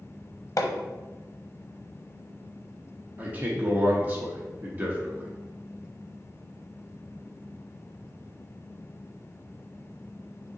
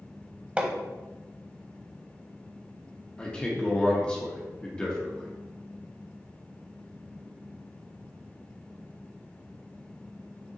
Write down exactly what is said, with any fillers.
I can't go on this way indefinitely.